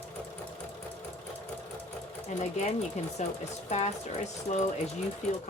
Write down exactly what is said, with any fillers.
And again, you can sew as fast or as slow as you feel comfortable.